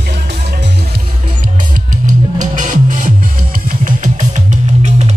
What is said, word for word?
(no speech)